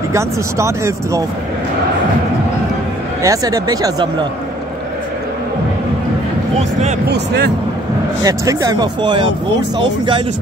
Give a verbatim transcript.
Die ganze Startelf drauf. Er ist ja der Bechersammler. Prost, ne? Prost, ne? Er trinkt einfach vorher. Prost auf ein geiles Spiel.